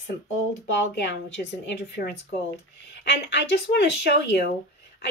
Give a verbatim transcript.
some old ball gown, which is an interference gold. And I just want to show you, I